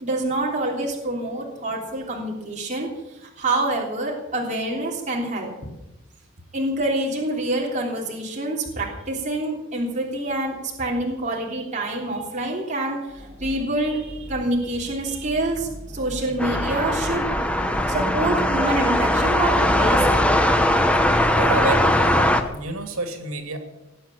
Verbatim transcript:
does not always promote thoughtful communication. However, awareness can help. Encouraging real conversations, practicing empathy, and spending quality time offline can rebuild communication skills. Social media should support human interaction, not replace it. You know, social media